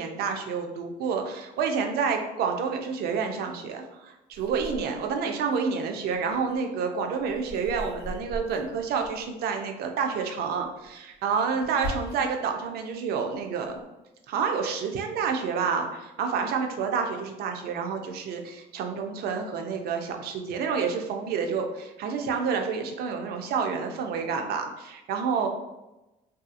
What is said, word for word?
年大学我读过，我以前在广州美术学院上学，读过一年，我在那里上过一年的学。然后那个广州美术学院，我们的那个本科校区是在那个大学城，然后大学城在一个岛上面，就是有那个好像有十间大学吧，然后反正上面除了大学就是大学，然后就是城中村和那个小吃街那种也是封闭的，就还是相对来说也是更有那种校园的氛围感吧。然后